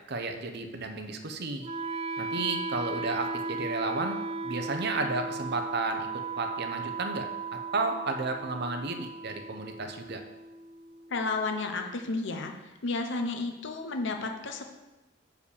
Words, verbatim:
kayak jadi pendamping diskusi. Nanti kalau udah aktif jadi relawan, biasanya ada kesempatan ikut pelatihan lanjutan nggak? Atau ada pengembangan diri dari komunitas juga? Relawan yang aktif nih ya, biasanya itu mendapat